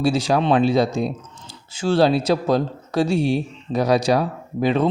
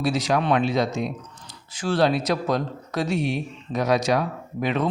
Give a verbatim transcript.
दिशा मानली जाते. शूज आणि चप्पल कधीही घराच्या बेडरूम